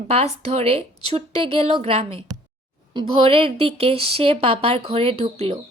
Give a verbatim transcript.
বাস ধরে ছুটতে গেল গ্রামে। ভোরের দিকে সে বাবার ঘরে ঢুকলো।